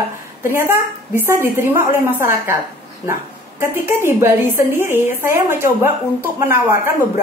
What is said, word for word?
ternyata bisa diterima oleh masyarakat. Nah, ketika di Bali sendiri, saya mencoba untuk menawarkan beberapa